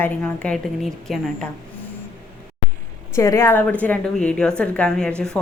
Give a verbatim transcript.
കാര്യങ്ങളൊക്കെ ആയിട്ട് ഇങ്ങനെ ഇരിക്കുകയാണ് കേട്ടോ. ചെറിയ ആളെ പിടിച്ച് രണ്ട് വീഡിയോസ് എടുക്കാമെന്ന് വിചാരിച്ചു